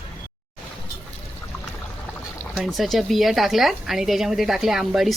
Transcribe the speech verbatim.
फणसाच्या बिया टाकल्यात आणि त्याच्यामध्ये टाकले आंबाडी